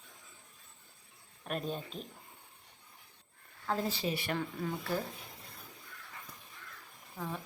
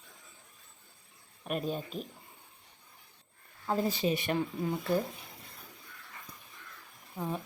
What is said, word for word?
റെഡിയാക്കി. അതിനുശേഷം നമുക്ക്